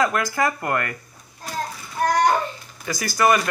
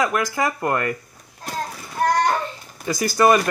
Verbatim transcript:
Where's Catboy? Is he still in bed?